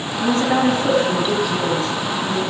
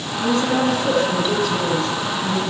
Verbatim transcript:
Não fica muito, muito duro, assim.